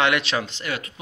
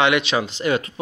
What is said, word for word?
Alet çantası. Evet.